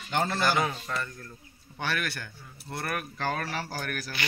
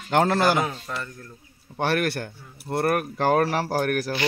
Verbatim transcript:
গাঁৱৰ নাম নাজানো? পাহৰি গ'লো। পাহৰি গৈছা? ঘৰৰ গাঁৱৰ নাম পাহৰি গৈছা?